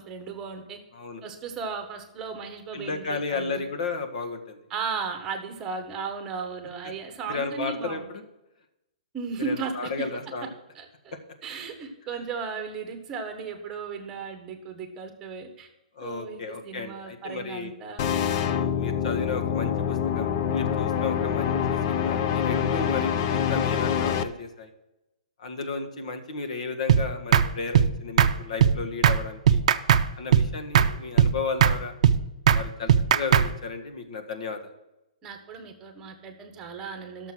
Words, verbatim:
Friend బావుంటే అవును. First సా ఫస్ట్‌లో 'మహేష్ బాబు' 'పిల్ల ఏంటి కాని అల్లరి' కూడా బాగుంటది. ఆ! అది సాంగ్. అవునవును. అయ్య సాంగ్స్ మీరేమైనా అన్నీ పాడతారా బావుంటాయి. ఇప్పుడు? మీరేమైనా పాడగలరా సాంగ్? కొంచెం అవి లిరిక్స్ అవన్నీ ఎప్పుడో విన్నా అండి. కొద్దిగా కష్టమే. So, okay. ఇంక ఓకే సినిమా అండి. అయితే పరంగా మరి అంతా మీరు చదివిన ఒక మంచి పుస్తకం, మీరు చూసిన ఒక మంచి సినిమా ఈ రెండు మరి మీ జీవితాన్ని ఎలా ప్రభావితం చేశాయి? అందులోంచి మంచి మీరు ఏ విధంగా మరి ప్రేరణ ఇచ్చింది మీకు లైఫ్‌లో లీడ్ అవ్వడానికి అన్న విషయాన్ని మీ అనుభవాల ద్వారా మరి చాలా చక్కగా వివరించారండి. మీకు నా ధన్యవాదాలు. నాకు కూడా మీతో మాట్లాడడం చాలా ఆనందంగా